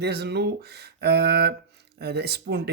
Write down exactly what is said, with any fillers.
there's no uh, uh, the spoon